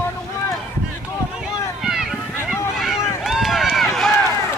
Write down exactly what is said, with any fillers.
On the one.